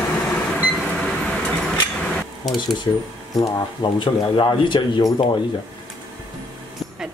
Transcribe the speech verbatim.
開少少，嗱流出嚟啊！呀，呢隻易好多啊！呢隻。